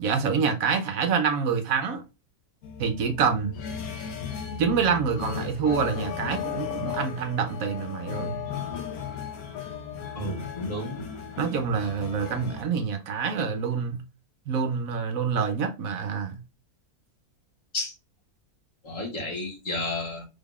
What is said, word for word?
giả sử nhà cái thả cho năm người thắng thì chỉ cần chín mươi lăm người còn lại thua là nhà cái cũng, cũng ăn ăn đậm tiền rồi mày ơi. Ừ, đúng. Nói chung là về căn bản thì nhà cái là luôn luôn luôn lời nhất mà. Bởi vậy giờ